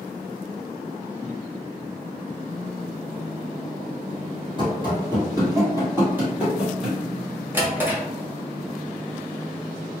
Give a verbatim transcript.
(no speech)